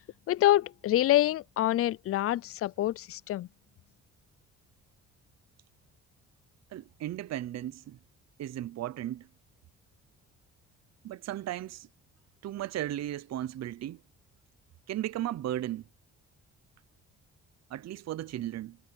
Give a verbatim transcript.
without relying on a large support system. Well, independence is important, but sometimes too much early responsibility can become a burden, at least for the children.